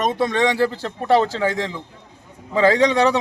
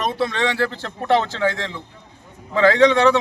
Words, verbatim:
ప్రభుత్వం లేదని చెప్పి చెప్పుకుంటా వచ్చింది ఐదేళ్ళు. మరి ఐదేళ్ళ తర్వాత